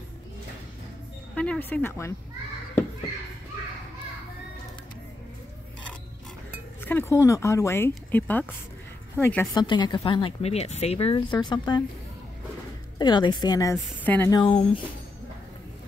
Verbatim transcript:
I've never seen that one. It's kind of cool in an odd way. Eight bucks. I feel like that's something I could find like maybe at Savers or something. Look at all these Santas. Santa gnome.